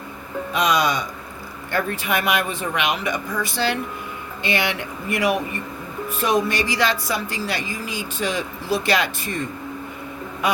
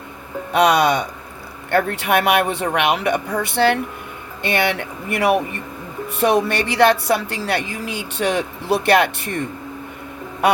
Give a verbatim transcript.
uh, every time I was around a person. And, you know, you, so maybe that's something that you need to look at too.